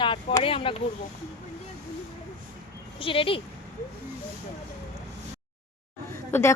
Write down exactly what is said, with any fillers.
তারপরে আমরা ঘুরবো। খুশি রেডি? তো